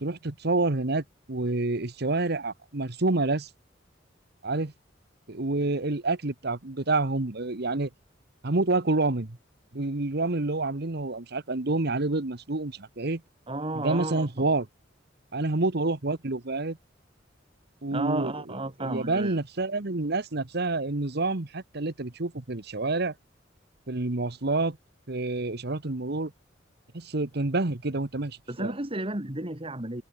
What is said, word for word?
تروح تتصور هناك والشوارع مرسومة رسم، عارف. والاكل بتاع بتاعهم آه، يعني هموت واكل رامن. الرامن اللي هو عاملينه مش عارف اندومي عليه بيض مسلوق ومش عارف ايه. اه ده مثلا اه حوار، انا هموت واروح واكله، فاهم. اه اه اه فاهمك واليابان ايه. نفسها، الناس نفسها، النظام حتى اللي انت بتشوفه في الشوارع، في المواصلات، في اشارات المرور، تحس تنبهر كده وانت ماشي في بس انا الشارع. بحس اليابان الدنيا فيها عمليه.